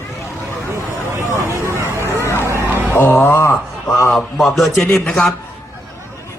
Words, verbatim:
อ๋อมอบโดยเจนิมนะครับ